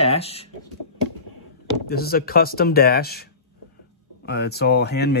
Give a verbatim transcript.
dash. This is a custom dash. Uh, it's all handmade.